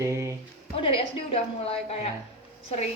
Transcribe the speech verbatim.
Oh dari S D udah mulai kayak ya. Sering